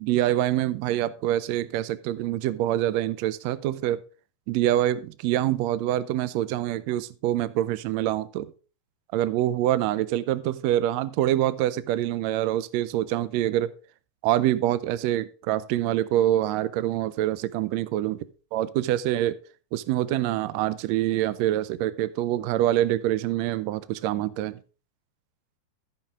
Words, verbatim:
DIY में भाई आपको ऐसे कह सकते हो कि मुझे बहुत ज़्यादा इंटरेस्ट था, तो फिर डीआईवाई किया हूँ बहुत बार। तो मैं सोचा हूँ कि उसको मैं प्रोफेशन में लाऊं, तो अगर वो हुआ ना आगे चलकर तो फिर हाँ थोड़े बहुत तो ऐसे कर ही लूँगा यार। और उसके सोचा हूँ कि अगर और भी बहुत ऐसे क्राफ्टिंग वाले को हायर करूँ और फिर ऐसे कंपनी खोलूँ कि बहुत कुछ ऐसे उसमें होते हैं ना, आर्चरी या फिर ऐसे करके, तो वो घर वाले डेकोरेशन में बहुत कुछ काम आता है।